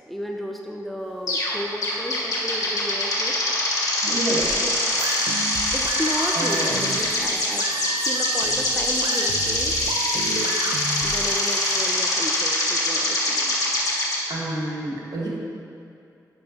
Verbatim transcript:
even roasting the co-workers that we we work with. Yes. It's not realistic. I, I feel a point of time is okay, but then again it's really a concept. And okay,